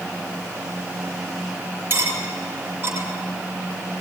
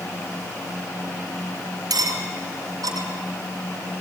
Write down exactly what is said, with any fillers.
(no speech)